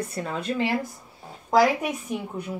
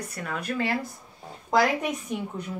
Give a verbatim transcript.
sinal de menos. quarenta e cinco junto